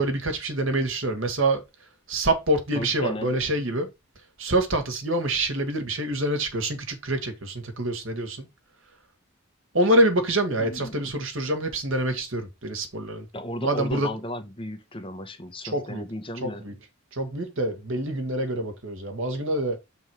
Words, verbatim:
böyle birkaç bir şey denemeyi düşünüyorum. Mesela Subboard diye bir şey var. Böyle şey gibi. Surf tahtası gibi ama şişirilebilir bir şey. Üzerine çıkıyorsun, küçük kürek çekiyorsun, takılıyorsun, ediyorsun. Onlara bir bakacağım ya. Etrafta bir soruşturacağım. Hepsini denemek istiyorum deniz sporlarının. Ya orada, orada burada dalgalar büyüktür ama şimdi. Çok büyük, çok de. büyük. Çok büyük de belli günlere göre bakıyoruz ya. Bazı günlerde de